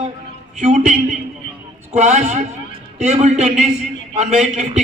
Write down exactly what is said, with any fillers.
shooting, squash, table tennis and weightlifting.